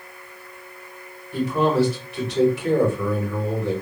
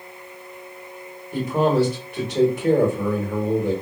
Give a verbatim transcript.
He promised to take care of her in her old age.